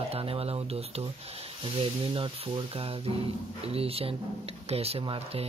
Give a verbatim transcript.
बताने वाला हूँ दोस्तों रेडमी नोट फोर का री, रिसेंट कैसे मारते हैं।